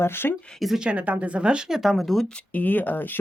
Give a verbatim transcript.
завершень. І, звичайно, там, де завершення, там ідуть і